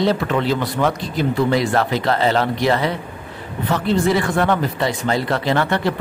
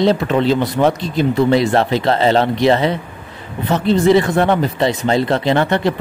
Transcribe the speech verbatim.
ने पेट्रोलियम मसनूआत की कीमतों में इजाफे का ऐलान किया है। वफाकी वज़ीर ख़ज़ाना मिफ्ता इस्माइल का कहना था कि